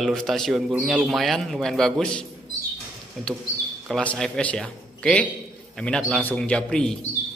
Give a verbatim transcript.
Alur stasiun burungnya lumayan, lumayan bagus untuk kelas A F S ya. Oke, yang minat langsung japri.